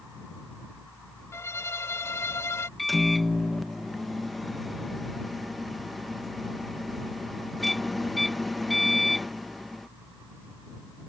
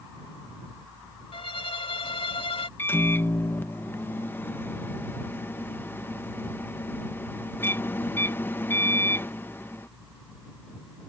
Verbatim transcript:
(no speech)